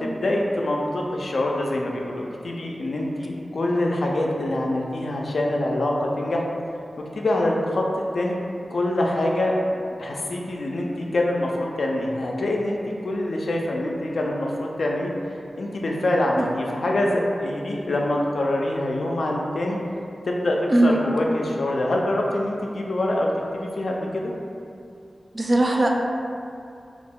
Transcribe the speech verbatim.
تبدأي تمنطقي الشعور ده زي ما بيقولوا، اكتبي إن أنتِ كل الحاجات اللي عملتيها عشان العلاقة تنجح، واكتبي على الخط التاني كل حاجة حسيتي إن أنتِ كان المفروض تعمليها، هتلاقي إن أنتِ كل اللي شايفة إن أنتِ كان المفروض تعمليه أنتِ بالفعل عملتيه، فحاجة زي دي لما تكرريها يوم عن التاني تبدأ تكسر إمم. جواكِ الشعور ده، هل جربتِ إن أنتِ تجيبي ورقة وتكتبي فيها قبل كده؟ بصراحة لأ.